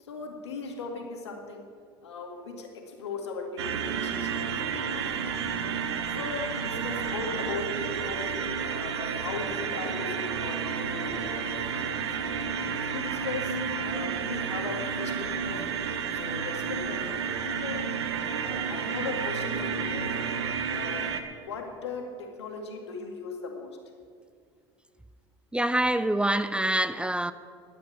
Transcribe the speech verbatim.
So this topic is something uh, which explores our daily relationship. So let's discuss more about the technology, uh, how we are using it. To discuss uh, our question. So let's welcome. I have a question for you. What uh, technology do you use the most? Yeah, hi everyone, and uh,